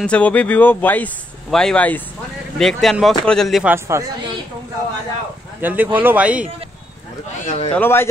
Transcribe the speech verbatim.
से वो भी वीवो बाईस वाई बाईस। देखते हैं, अनबॉक्स करो जल्दी, फास्ट फास्ट जल्दी खोलो भाई। चलो भाई।